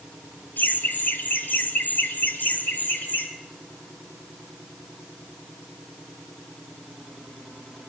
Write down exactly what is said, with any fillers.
(no speech)